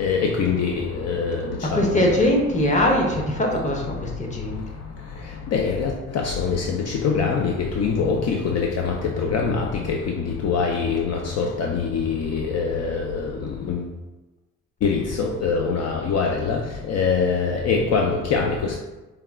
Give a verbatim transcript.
eh, e quindi... Eh, Ma questi agenti A I, cioè di fatto cosa sono questi agenti? Beh, in realtà sono dei semplici programmi che tu invochi con delle chiamate programmatiche, quindi tu hai una sorta di eh, indirizzo, eh, una U R L, eh, e quando chiami questo